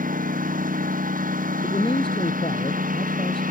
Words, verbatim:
It remains to inquire how fast